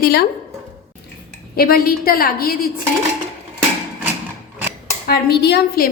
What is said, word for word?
দিলাম। এবার লিডটা লাগিয়ে দিচ্ছি আর মিডিয়াম ফ্লেম